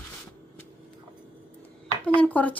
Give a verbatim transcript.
അപ്പം ഞാൻ കുറച്ച്